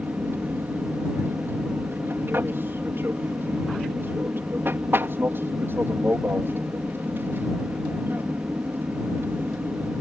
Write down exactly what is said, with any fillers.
Yes, it's true. It's not, it's not a mobile.